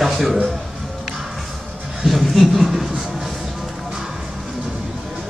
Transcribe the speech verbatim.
새우요.